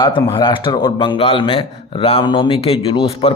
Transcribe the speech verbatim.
महाराष्ट्र और बंगाल में रामनवमी के जुलूस पर